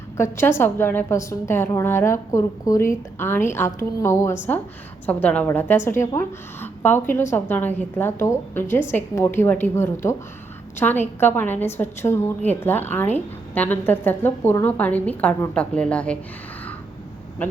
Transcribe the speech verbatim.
कच्च्या साबुदाण्यापासून तयार होणारा कुरकुरीत आणि आतून मऊ असा साबुदाणा वडा. त्यासाठी आपण पाव किलो साबुदाणा घेतला, तो म्हणजेच एक मोठी वाटी भरतो. छान एका पाण्याने स्वच्छ धुवून घेतला आणि त्यानंतर त्यातलं पूर्ण पाणी मी काढून टाकलेलं आहे.